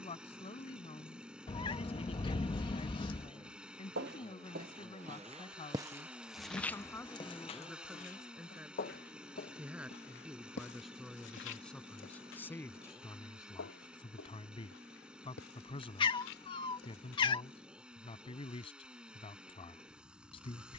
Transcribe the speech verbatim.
walked slowly home, ready to keep Eddie's friends away, and thinking over Mister Verlott's psychology and composite mood of repugnance and satisfaction. He had, indeed, by the story of his own sufferings, saved Darling's life for the time being. But the prisoner, he had been told, would not be released without trial. Steve